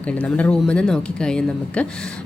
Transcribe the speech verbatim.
നമ്മുടെ റൂമിൽ നിന്ന് നോക്കിക്കഴിഞ്ഞാൽ നമുക്ക്